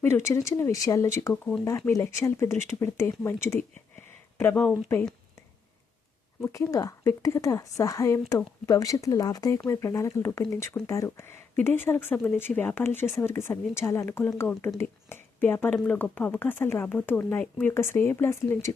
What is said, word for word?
మీరు చిన్న చిన్న విషయాల్లో చిక్కుకోకుండా మీ లక్ష్యాలపై దృష్టి పెడితే మంచిది. ప్రభావంపై ముఖ్యంగా వ్యక్తిగత సహాయంతో భవిష్యత్తులో లాభదాయకమైన ప్రణాళికలు రూపొందించుకుంటారు. విదేశాలకు సంబంధించి వ్యాపారాలు చేసేవారికి సమయం చాలా అనుకూలంగా ఉంటుంది. వ్యాపారంలో గొప్ప అవకాశాలు రాబోతూ ఉన్నాయి. మీ యొక్క శ్రేయోభిలాషుల నుంచి